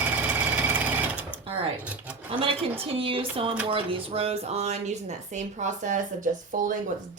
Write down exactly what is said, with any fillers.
All right, I'm going to continue sewing more of these rows on using that same process of just folding what's